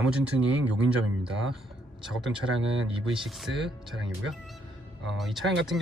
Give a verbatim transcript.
야무진 튜닝 용인점입니다. 작업된 차량은 이브이 식스 차량이고요. 어, 이 차량 같은